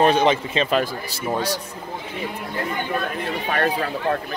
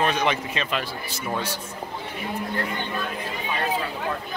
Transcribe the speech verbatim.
Snores at like the campfires and snores. The fires around the park.